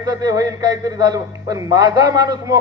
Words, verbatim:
ते होईल काहीतरी झालं, पण माझा माणूस